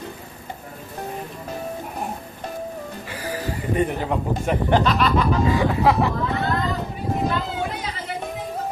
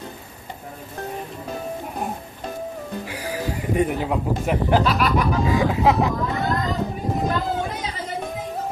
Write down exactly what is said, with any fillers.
Hindi na niya magbuksan.